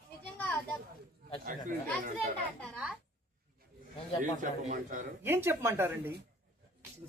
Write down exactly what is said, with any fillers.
ఏం చెప్పమంటారండి?